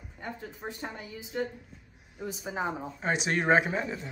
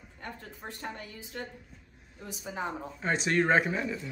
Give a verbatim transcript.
After the first time I used it, it was phenomenal. All right, so you recommend it then?